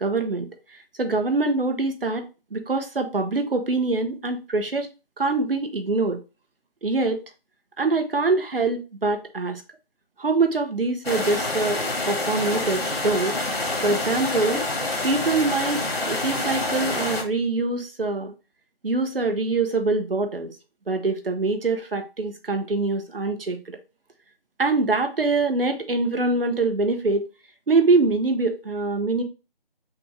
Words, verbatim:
government. So government noticed that because the public opinion and pressure can't be ignored. Yet, and I can't help but ask, how much of these are just uh, performative though? For example, people might recycle or reuse uh, use uh, reusable bottles, but if the major factories continues unchecked, and that uh, net environmental benefit may be mini, uh, mini